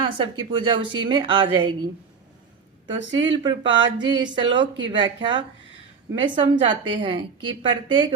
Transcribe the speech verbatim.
सबकी पूजा उसी में आ जाएगी। तो श्रील प्रभुपाद जी इस श्लोक की व्याख्या में समझाते हैं कि प्रत्येक